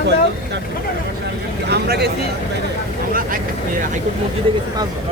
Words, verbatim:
আমরা গেছি আমরা হাইকোর্ট মসজিদে গেছি পাঁচবার।